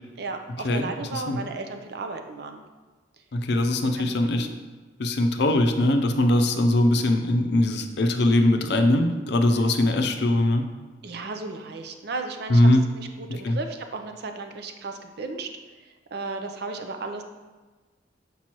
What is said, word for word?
Ja, auch Okay, alleine war und interessant. meine Eltern viel arbeiten waren. Okay, das ist natürlich dann echt bisschen traurig, ne, dass man das dann so 'n bisschen in in dieses ältere Leben mit reinnimmt, grade so was wie 'ne Essstörung, ne? Ja, so leicht, ne? Also, ich meine, ich habe es Mhm, ziemlich gut im okay. Griff. Ich habe auch 'ne Zeit lang richtig krass gebinged. Äh, das habe ich aber alles